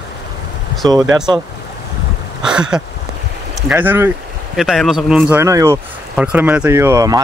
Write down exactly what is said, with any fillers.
so that's all गाइसहरु यता हेर्न सक्नुहुन्छ हैन यो भर्खर मैले चाहिँ यो